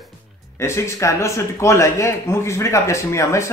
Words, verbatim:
Εσύ έχεις καλώσει ότι κόλλαγε, μου έχεις βρει κάποια σημεία μέσα.